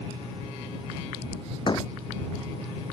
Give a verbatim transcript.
(no speech)